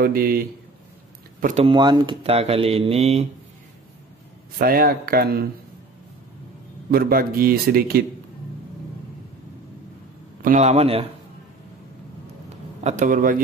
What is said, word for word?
Di pertemuan kita kali ini, saya akan berbagi sedikit pengalaman ya, atau berbagi